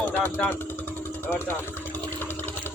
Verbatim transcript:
ডান ডান এবার ডান